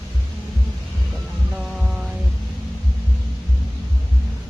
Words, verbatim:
กำลังลอย